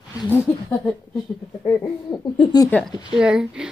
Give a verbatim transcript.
Yeah, sure. Yeah, sure.